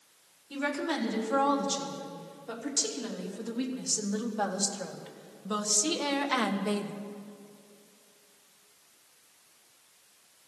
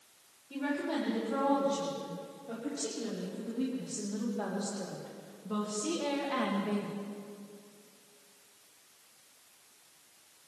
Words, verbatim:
He recommended it for all the children, but particularly for the weakness in little Bella's throat, both sea air and bathing.